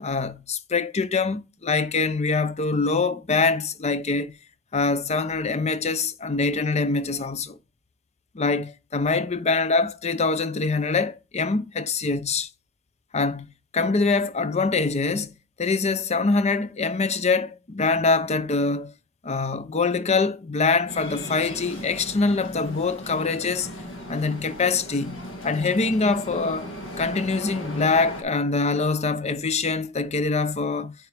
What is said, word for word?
uh, spectrum like and we have to low bands like a uh, seven hundred millimeters and eight hundred millimeters also like the might be band of three thousand three hundred M H C H. And coming to the way of advantages, there is a seven hundred M H Z brand of that uh, uh, Goldical brand for the five G external of the both coverages and then capacity and having of uh, continuing black and the allows of efficient the carrier of uh,